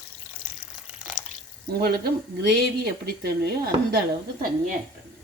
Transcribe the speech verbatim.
உங்களுக்கு கிரேவி எப்படி தேவையோ அந்த அளவுக்கு தண்ணியாக ஆட் பண்ணுங்க.